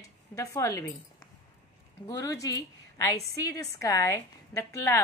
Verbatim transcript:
the following. Guruji, I see the sky, the clouds.